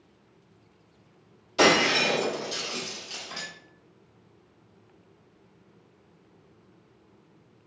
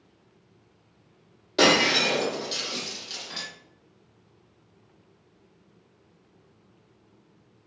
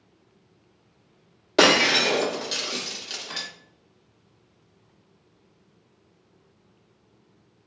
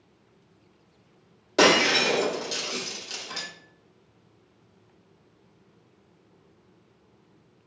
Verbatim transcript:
(no speech)